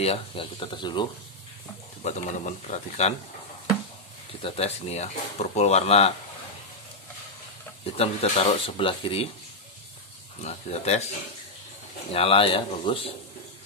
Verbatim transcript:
Ya, ya kita tes dulu. Coba teman-teman perhatikan. Kita tes ini ya. Purple warna hitam kita taruh sebelah kiri. Nah, kita tes. Nyala ya, bagus.